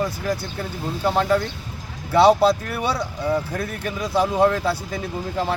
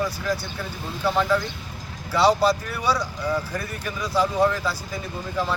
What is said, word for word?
सगळ्या शेतकऱ्यांची भूमिका मांडावी, गाव पातळीवर खरेदी केंद्र चालू व्हावेत अशी त्यांनी भूमिका मांडावी.